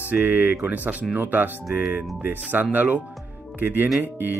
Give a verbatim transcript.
ese, con esas notas de, de sándalo que tiene, y